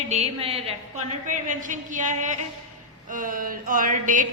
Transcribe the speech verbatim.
day मैंने left corner पे mention किया है और डेट